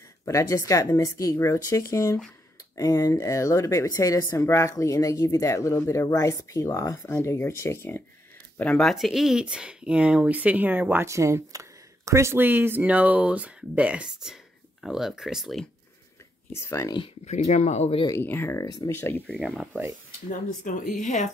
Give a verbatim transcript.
But I just got the mesquite grilled chicken and a loaded baked potatoes, some broccoli, and they give you that little bit of rice pilaf under your chicken. But I'm about to eat, and we sit here watching Chrisley's Knows Best. I love Chrisley. He's funny. Pretty Grandma over there eating hers. Let me show you Pretty Grandma plate. And I'm just going to eat half.